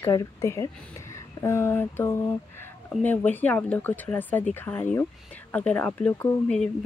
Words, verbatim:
करते हैं। तो मैं वही आप लोग को थोड़ा सा दिखा रही हूँ। अगर आप लोग को मेरे